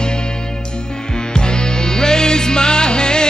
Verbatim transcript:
raise my hand.